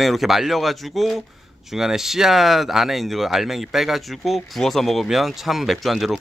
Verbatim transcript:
이렇게 말려가지고 중간에 씨앗 안에 있는 거 알맹이 빼가지고 구워서 먹으면 참 맥주 안주로